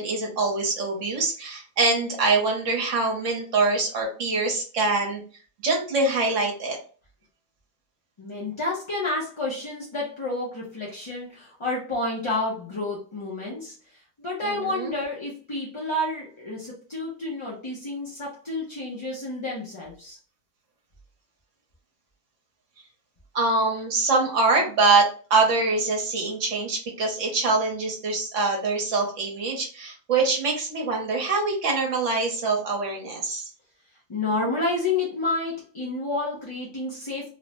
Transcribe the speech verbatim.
isn't always obvious, and I wonder how mentors or peers can gently highlight it. Mentors can ask questions that provoke reflection or point out growth moments. But I Mm-hmm. wonder if people are receptive to noticing subtle changes in themselves. Um, some are, but others are seeing change because it challenges their s- uh, their self image, which makes me wonder how we can normalize self awareness. Normalizing it might involve creating safe